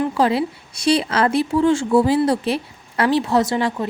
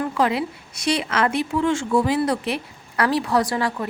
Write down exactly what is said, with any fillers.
করেন সেই আদিপুরুষ গোবিন্দকে আমি ভজনা করি।